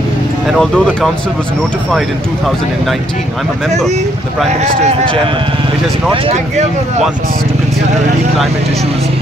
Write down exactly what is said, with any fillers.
And although the council was notified in two thousand nineteen, I'm a member, the Prime Minister is the chairman, it has not convened once to consider any climate issues